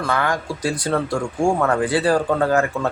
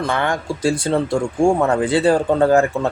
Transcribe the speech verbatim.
నాకు తెలిసినంత వరకు మన విజయ్ దేవరకొండ గారికి ఉన్న